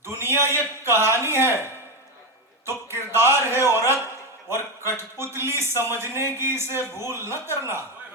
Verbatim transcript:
दुनिया ये कहानी है तो किरदार है औरत, और कठपुतली समझने की इसे भूल न करना।